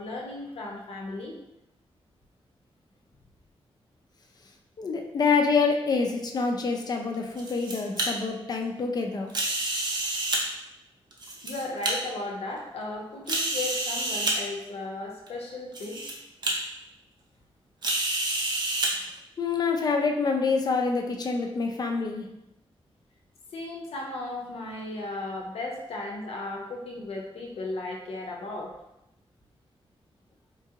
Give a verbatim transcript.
Learning from family. Th- There really is. It's not just about the food either. It's about time together. You are right about that. Uh, cooking with someone is a special thing. Mm, My favorite memories are in the kitchen with my family. Same, some of my uh, best times are cooking with people I care about.